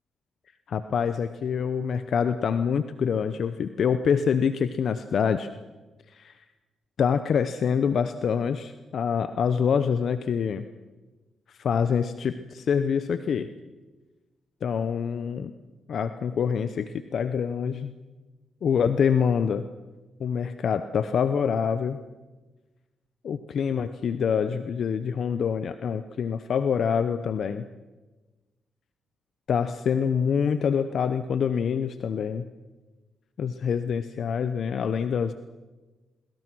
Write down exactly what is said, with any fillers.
Rapaz, aqui o mercado está muito grande. Eu, vi- eu percebi que aqui na cidade está crescendo bastante a- as lojas, né, que fazem esse tipo de serviço aqui. Então, a concorrência aqui está grande, o- a demanda, o mercado está favorável. O clima aqui da, de, de de Rondônia é um clima favorável também. Está sendo muito adotado em condomínios também, os residenciais, né? Além das